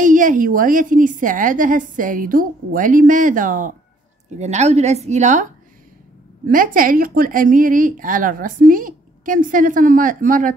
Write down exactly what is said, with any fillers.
أي هواية استعادها السارد ولماذا؟ إذا نعود الأسئلة: ما تعليق الأمير على الرسم؟ كم سنة مرت